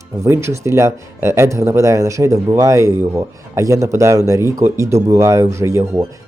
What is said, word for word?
В інших стріляв, Едгар нападає на Шейда, вбиває його, а я нападаю на Ріко і добиваю вже його.